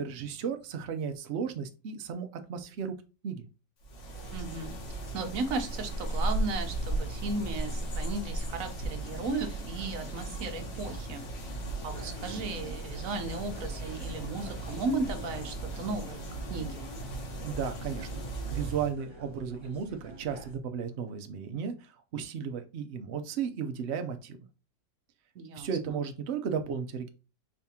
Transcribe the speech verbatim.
Режиссер сохраняет сложность и саму атмосферу книги. Мгм. Ну, вот мне кажется, что главное, чтобы в фильме сохранились характеры героев и атмосфера эпохи. А вот скажи, визуальные образы или музыка могут добавить что-то новое к книге? Да, конечно. Визуальные образы и музыка часто добавляют новые измерения, усиливая и эмоции, и выделяя мотивы. Все это Ясно. может не только дополнить ори-